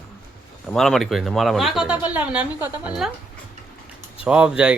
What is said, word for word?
মারামারি করি না, মারামারি কথা বললাম না, আমি কথা বললাম সব জায়গায়